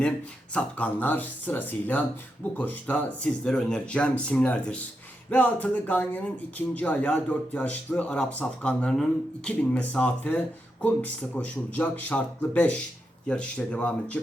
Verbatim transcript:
Sapkanlar sırasıyla bu koşuda sizlere önereceğim isimlerdir. Ve altılı Ganyan'ın ikinci ayağı dört yaşlı Arap safkanlarının iki bin mesafe kum pistte koşulacak şartlı beş yarışla devam edecek.